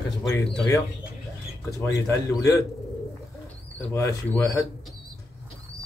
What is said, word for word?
كتبغي دغيا كتبغي يدعى الاولاد، بغاها شي واحد